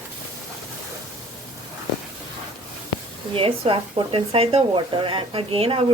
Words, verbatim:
Yes, so I've put inside the water, and again I would